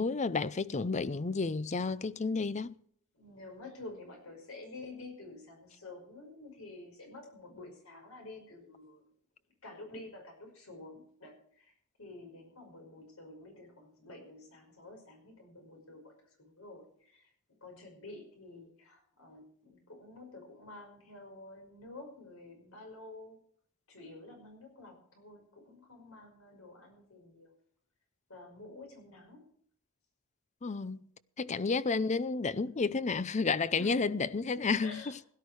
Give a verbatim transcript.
Tối và bạn phải chuẩn bị những gì cho cái chuyến đi đó? Nếu mà thường thì mọi người sẽ đi đi từ sáng sớm thì sẽ mất một buổi sáng là đi từ cả lúc đi và cả lúc xuống. Đấy, thì đến khoảng mười một giờ mình từ khoảng bảy giờ sáng, sáu giờ sáng thì từ mười một giờ bọn tớ xuống rồi. Còn chuẩn bị thì ờ, cũng tớ cũng mang theo nước rồi ba lô, chủ yếu là mang nước lọc thôi, cũng không mang ờ, đồ ăn gì nhiều và mũ chống nắng. Ờ, thế cảm giác lên đến đỉnh như thế nào? Gọi là cảm giác lên đỉnh thế nào?